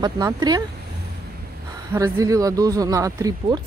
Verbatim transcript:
от натрия. Разделила дозу на три порции.